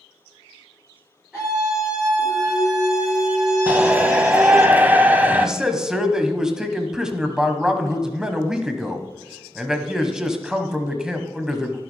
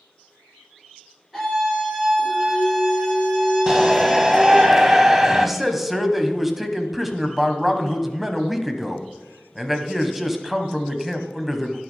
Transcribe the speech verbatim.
He said, sir, that he was taken prisoner by Robin Hood's men a week ago, and that he has just come from the camp under the